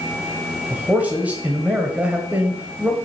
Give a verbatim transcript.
The horses in America have been